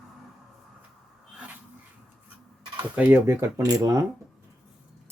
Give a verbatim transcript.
கையை அப்படியே கட் பண்ணிடலாம்.